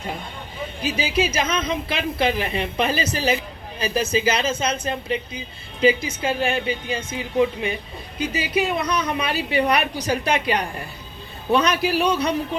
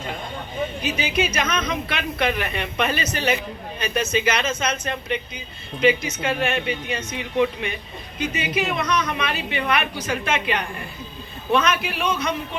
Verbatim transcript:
कि देखिए जहाँ हम कर्म कर रहे हैं पहले से लगे दस ग्यारह साल से हम प्रैक्टिस प्रैक्टिस कर रहे हैं बेतिया सिविल कोर्ट में, कि देखिए वहाँ हमारी व्यवहार कुशलता क्या है। वहाँ के लोग हमको